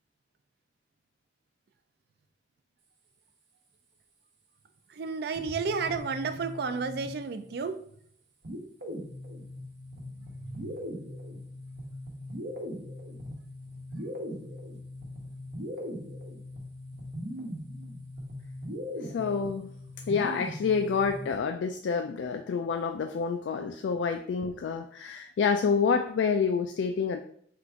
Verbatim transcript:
And I really had a wonderful conversation with you. So, yeah, actually, I got uh, disturbed uh, through one of the phone calls. So, I think, uh, yeah, so what were you stating